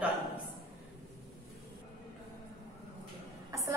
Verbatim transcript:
please.